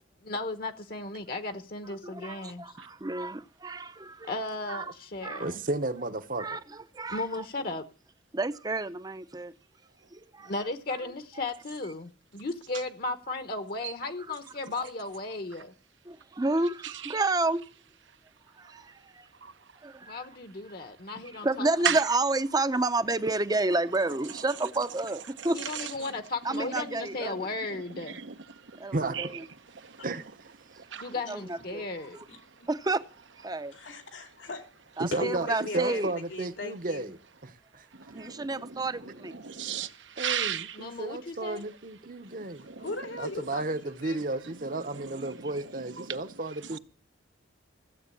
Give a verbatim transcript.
No, it's not the same link. I gotta send this again. Man. Uh, share. Let's send that motherfucker. Momo, shut up. They scared in the main chat. No, they scared in this chat too. You scared my friend away. How you gonna scare Bali away? Who? Girl. Why would you do that? Now he don't talk that nigga always talking about my baby daddy gay. Like, bro, shut the fuck up. He don't even want to talk to me. He don't want to say a word. You got him scared. Hey. I said what I said. Think you gay. You should never started with me. Hey, Mama, what you said? To think you gay. Who the hell? That's about I heard the video. She said, I mean the little voice thing. She said, I'm starting to think.